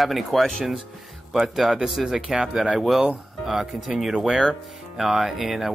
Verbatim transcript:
have any questions, but uh, this is a cap that I will uh, continue to wear, uh, and I